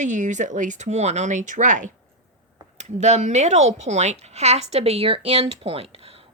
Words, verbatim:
use at least one on each ray. The middle point has to be your end point.